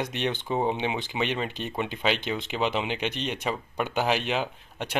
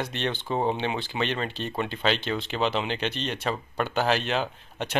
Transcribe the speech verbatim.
दिए, उसको हमने उसकी मेजरमेंट की, क्वान्टिफाई किया, उसके बाद हमने क्या चाहिए अच्छा पड़ता है या अच्छा